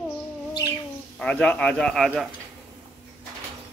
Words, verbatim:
आजा आजा आजा।